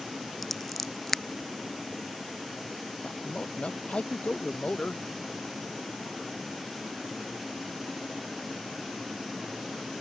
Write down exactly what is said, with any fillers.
No, I can go with motor.